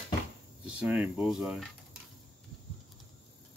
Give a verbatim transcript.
The same bullseye.